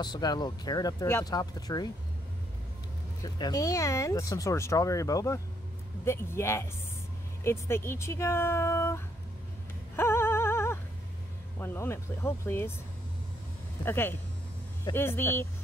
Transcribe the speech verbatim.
Also got a little carrot up there yep. at the top of the tree. And, and that's some sort of strawberry boba? The, yes. It's the Ichigo. Ah. One moment, please. Hold, please. Okay. It is the